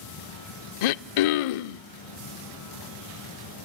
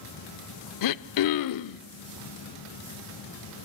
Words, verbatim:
(no speech)